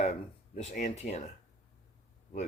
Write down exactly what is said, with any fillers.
um, this antenna. Look.